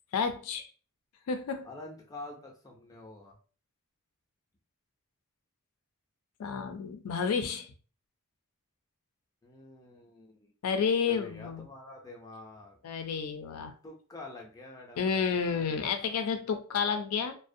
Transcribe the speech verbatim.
सच। अनंत काल तक सामने होगा। साम- भविष्य। हम्म। अरे चल गया वाह। तुम्हारा दिमाग। अरे वाह। तुक्का लग गया मैडम, तुक्का। हम्म ऐसे कैसे तुक्का लग गया?